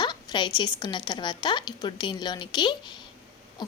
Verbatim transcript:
fry చేసుకున్న తర్వాత ఇప్పుడు దీనిలోనికి